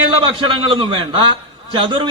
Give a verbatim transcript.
ഭക്ഷണങ്ങളൊന്നും വേണ്ട, ചതുർ